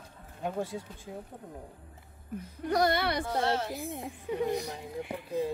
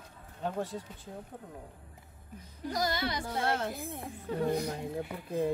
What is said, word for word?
Algo así escuché yo, pero no. No dabas, no ¿para dabas. Qué? Me imaginé porque